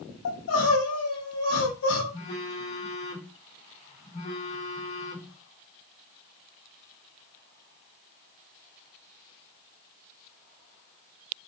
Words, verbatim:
(no speech)